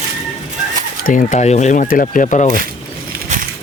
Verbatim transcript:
Tingin tayo. May mga tilapia pa raw eh.